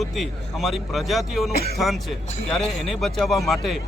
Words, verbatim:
અમારી પ્રજાતિઓનું ઉત્થાન છે ત્યારે એને બચાવવા માટે